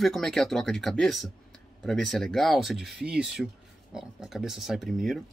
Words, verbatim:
ver como é que é a troca de cabeça, para ver se é legal, se é difícil. Ó, a cabeça sai primeiro.